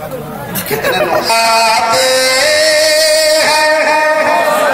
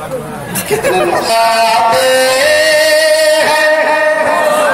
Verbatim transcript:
आते